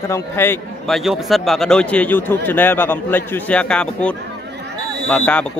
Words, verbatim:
Trong page và vô set và cả đôi chia YouTube channel và complete chia sẻ ca bạc cút và ca bạc